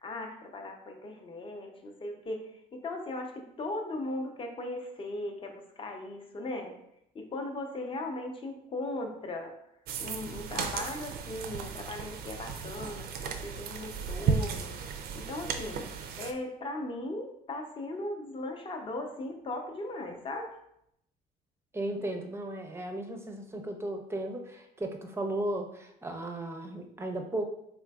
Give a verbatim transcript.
Ah, que trabalhava com a internet, não sei o quê. Então, assim, eu acho que todo mundo quer conhecer, quer buscar isso, né. E quando você realmente encontra um um trabalho assim, um trabalho ali que é bacana, que você tem um retorno, então assim, eh, pra mim tá sendo deslanchador, assim, top demais, sabe. Eu entendo, não, é é a mesma sensação que eu tô tendo, que é que tu falou, ah, ainda há pouco